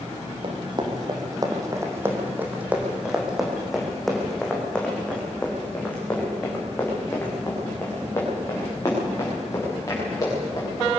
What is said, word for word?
(no speech)